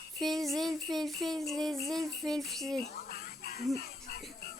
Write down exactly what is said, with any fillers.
Fil zil fil fil zil zil fil fil.